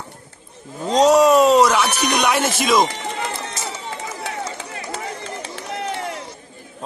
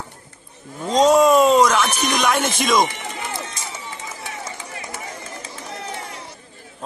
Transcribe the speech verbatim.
ও রাজ কিন্তু লাইনে ছিল।